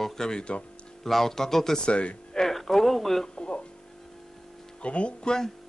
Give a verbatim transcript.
Ho capito. La ottantotto e sei. Eh, comunque... Comunque?